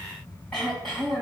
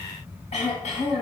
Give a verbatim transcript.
(no speech)